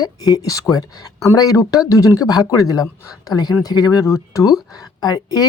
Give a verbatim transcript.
এ square. আমরা এই রুটটা দুইজনকে ভাগ করে দিলাম, তাহলে এখানে থেকে যাবে রুট টু, আর এ